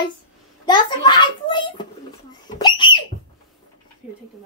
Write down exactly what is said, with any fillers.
No surprise, please. Here, take them out.